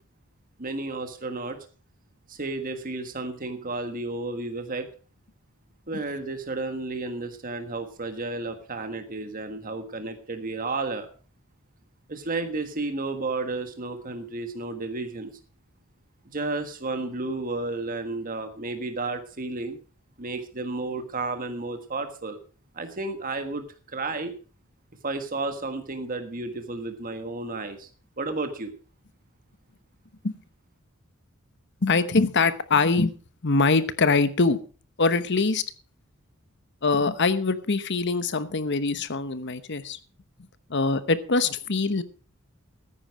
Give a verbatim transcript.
Many astronauts say they feel something called the overview effect, where they suddenly understand how fragile our planet is and how connected we all are. It's like they see no borders, no countries, no divisions, just one blue world, and uh, maybe that feeling makes them more calm and more thoughtful. I think I would cry if I saw something that beautiful with my own eyes. What about you? I think that I might cry too, or at least uh, I would be feeling something very strong in my chest. Uh, it must feel